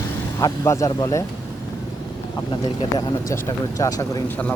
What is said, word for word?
হাট বাজার বলে, আপনাদেরকে দেখানোর চেষ্টা করছি। আশা করি ইনশাল্লাহ